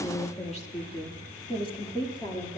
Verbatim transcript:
When we finished speaking, there was complete silence.